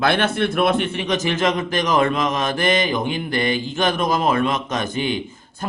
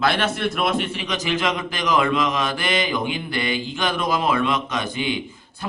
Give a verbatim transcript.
마이너스 일 들어갈 수 있으니까 제일 작을 때가 얼마가 돼? 영인데 이가 들어가면 얼마까지?